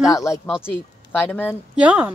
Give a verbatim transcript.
that like multivitamin. Yeah.